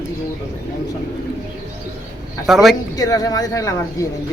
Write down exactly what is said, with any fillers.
তার ভাই মাঝে থাকলে আমার দিয়ে